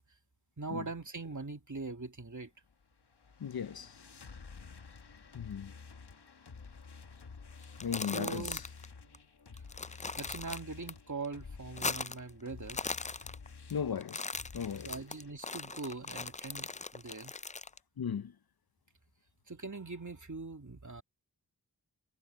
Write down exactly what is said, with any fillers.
Now what I'm saying, money play everything, right? Yes. I mean, that So is. actually now I'm getting call from one of my brothers. No worries. No So I worries. just need to go and attend there. Hmm. So can you give me a few uh,